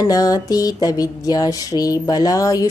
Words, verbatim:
ಜ್ಞಾನಾತೀತ Vidyashree ಬಲಾಯು